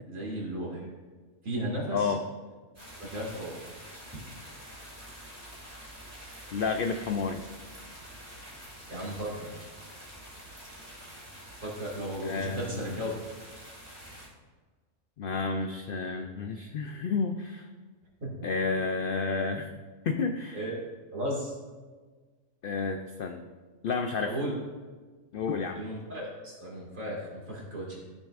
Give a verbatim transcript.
زي اللوح، فيها نفس اه ما فيهاش خالص. لا، غلب حماري. يا عم فكر فكر، لو مش آه. هتخسر الجو. ما مش مش آه. ايه خلاص. آه، استنى. لا، مش عارف. قول. قول يا عم. المنفاخ يا اسطى، المنفاخ منفاخ الكاوتشي.